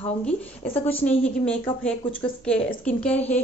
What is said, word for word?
दिखाऊंगी। ऐसा कुछ नहीं है कि मेकअप है, कुछ कुछ स्किन केयर है,